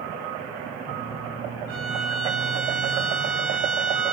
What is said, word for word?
(no speech)